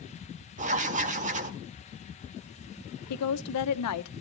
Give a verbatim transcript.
He goes to bed at night